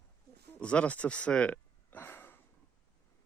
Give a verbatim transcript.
Зараз це все